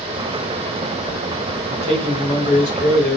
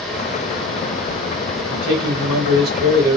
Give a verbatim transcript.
Taking the number is carried.